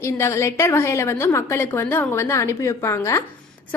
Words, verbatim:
இந்த லெட்டர் வகையில் வந்து மக்களுக்கு வந்து அவங்க வந்து அனுப்பி வைப்பாங்க. ஸோ